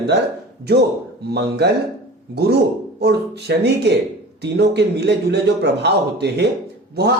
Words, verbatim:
अंदर जो मंगल, गुरु और शनि के तीनों के मिले जुले जो प्रभाव होते हैं वह